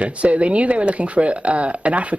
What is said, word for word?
Okay. So they knew they were looking for uh, an African